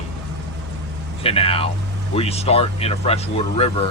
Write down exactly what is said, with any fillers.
canal where you start in a freshwater river